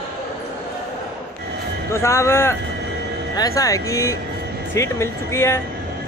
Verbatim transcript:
तो साहब ऐसा है कि सीट मिल चुकी है